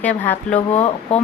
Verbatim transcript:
ভাত ল'ব,